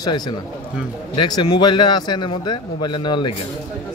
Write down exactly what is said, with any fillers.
চাইছে না দেখছে মোবাইলটা আছে এর মধ্যে মোবাইলটা নেওয়ার লাগে